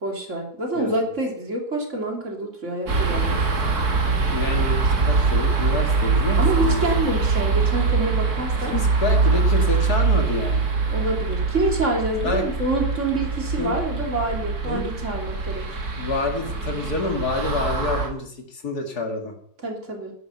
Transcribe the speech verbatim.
Boş ver. Zaten Yani uzaktayız biz. Yok başkan Ankara'da oturuyor. Hayatta gelmez. Yani kaç sene üniversiteyiz. Ama hiç gelmemiş yani. Geçen seneye bakarsan. Biz belki de kimse çağırmadı ya. Olabilir. Kimi çağıracağız? Ben... Unuttuğum bir kişi var. O da vali. Vali çağırmak gerekir. Vali tabii canım. Vali, vali yardımcısı ikisini de çağıralım. Tabii tabii.